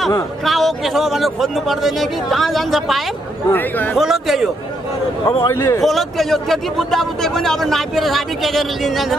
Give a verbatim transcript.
कहाँ हो के हो भनेर खोज्नु पर्दैन कि जहाँ जान्छ पाए खोलो त्यही हो अब अहिले खोलो त्यही हो त्यति बुद्धा बुद्धै पनि अब नापेर सापी के गरेर लिन जान्छ